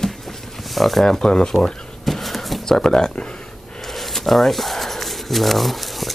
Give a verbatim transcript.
Okay, I'm putting on the floor. Sorry for that. Alright, now